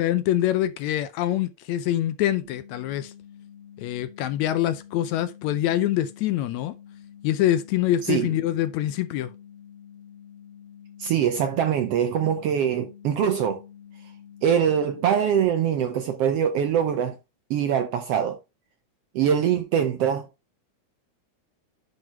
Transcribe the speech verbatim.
da a entender de que aunque se intente tal vez eh, cambiar las cosas, pues ya hay un destino, ¿no? Y ese destino ya está Sí, definido desde el principio. sí, exactamente. Es como que incluso el padre del niño que se perdió, él logra ir al pasado y él intenta